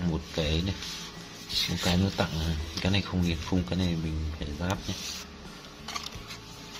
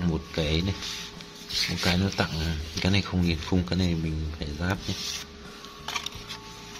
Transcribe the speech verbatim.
một cái này, một cái nó tặng cái này không liền khung, cái này mình phải ráp nhé.